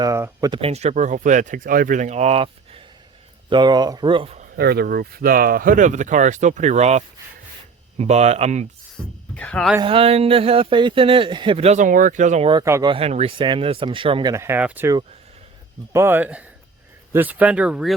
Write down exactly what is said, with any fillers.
uh, with the paint stripper. Hopefully that takes everything off. The uh, roof, or the roof, the hood of the car is still pretty rough, but I'm kind of have faith in it. If it doesn't work, it doesn't work. I'll go ahead and resand this. I'm sure I'm going to have to, but this fender really